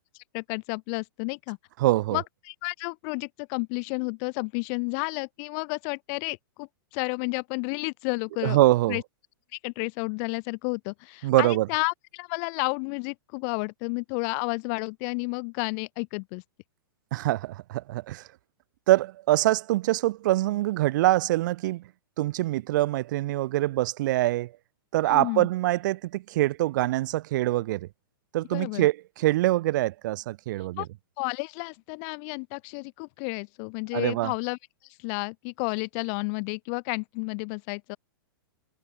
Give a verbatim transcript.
अशा प्रकारचं आपलं असतं नाही का? हो, मग हो. तेव्हा जेव्हा प्रोजेक्टचं कंप्लीशन होतं, सबमिशन झालं, की मग असं वाटतं अरे खूप सारं म्हणजे आपण रिलीज झालो खरं हो, ट्रेस हो. नाही का ट्रेस आउट झाल्यासारखं होतं आणि बरोबर. त्यावेळेला मला लाऊड म्युझिक खूप आवडतं. मी थोडा आवाज वाढवते आणि मग गाणे ऐकत बसते. तर असाच तुमच्यासोबत प्रसंग घडला असेल ना, की तुमचे मित्र-मैत्रिणी वगैरे बसले आहे, तर हं, आपण माहीत आहे तिथे खेळतो गाण्यांचा खेळ वगैरे. तर तुम्ही बरोबर. खेळ खेळले वगैरे आहेत का असा खेळ हो, वगैरे? कॉलेजला असताना आम्ही अंताक्षरी खूप खेळायचो. अरे म्हणजे वाह! फावला वेळ असला, की कॉलेजच्या लॉनमध्ये किंवा कॅन्टीनमध्ये बसायचं.